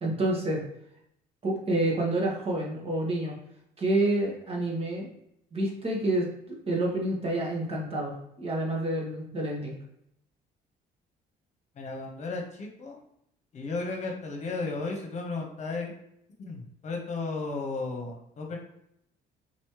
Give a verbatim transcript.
Entonces, cu- eh, cuando eras joven o niño, ¿qué anime viste que el opening te haya encantado? Y además del, del ending. Mira, cuando era chico, y yo creo que hasta el día de hoy, si tú me preguntas, ¿cuál es tu opening